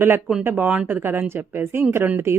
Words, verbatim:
లెక్క ఉంటే బాగుంటుంది కదా అని చెప్పేసి ఇంక రెండు